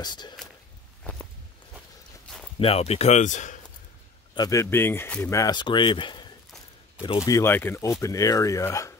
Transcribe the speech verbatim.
Now, because of it being a mass grave, it'll be like an open area